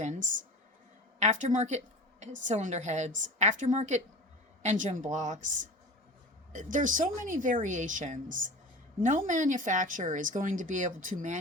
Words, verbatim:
aftermarket cylinder heads, aftermarket engine blocks. There's so many variations. No manufacturer is going to be able to manufacture